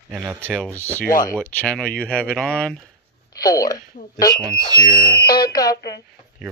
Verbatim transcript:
And it tells you one. What channel you have it on. Four. This one's your...